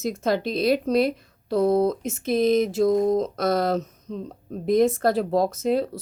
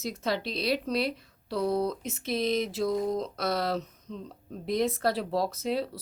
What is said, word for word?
Six thirty eight में। तो इसके जो बेस का जो बॉक्स है